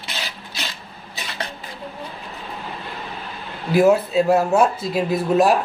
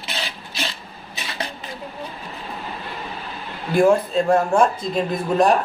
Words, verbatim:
viewers এবার আমরা chicken পিসগুলা